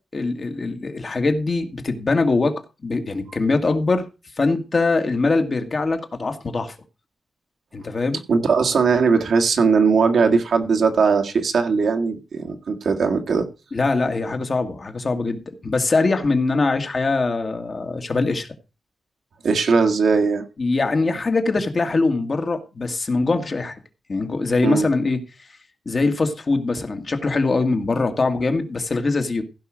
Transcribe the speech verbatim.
ال- ال- ال- الحاجات دي بتتبنى جواك ب- يعني بكميات اكبر، فانت الملل بيرجع لك اضعاف مضاعفه. انت فاهم؟ وانت اصلا يعني بتحس ان المواجهة دي في حد ذاتها شيء سهل، يعني ممكن تعمل كده؟ لا لا، هي حاجه صعبه، حاجه صعبه جدا، بس اريح من ان انا اعيش حياه شبه القشره. قشرة ازاي يعني؟ يعني حاجه كده شكلها حلو من بره، بس من جوه مفيش اي حاجه. يعني جو- زي مم. مثلا ايه، زي الفاست فود مثلا، شكله حلو قوي من بره وطعمه جامد، بس الغذاء زيرو.